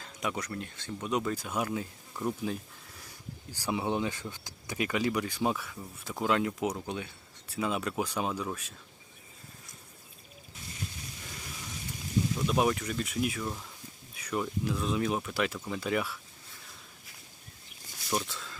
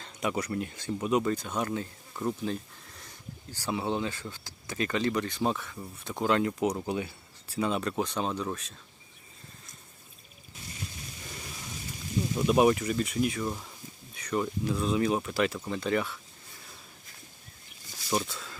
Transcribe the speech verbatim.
Також мені всім подобається, гарний, крупний. І саме головне, що такий калібр і смак в таку ранню пору, коли ціна на абрикос сама дорожча. Ну, добавити вже більше нічого, що не зрозуміло, питайте в коментарях. Сорт